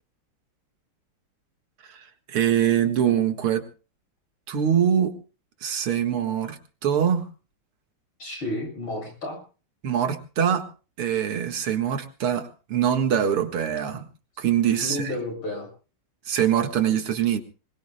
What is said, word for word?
E dunque, tu sei morto, Sì, morta. morta, e sei morta non da europea, quindi Non sei, europea. sei morta negli Stati Uniti.